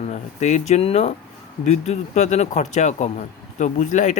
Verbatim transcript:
হয়, তো এর জন্য বিদ্যুৎ উৎপাদনের খরচাও কম হয়। তো বুঝলা এটা।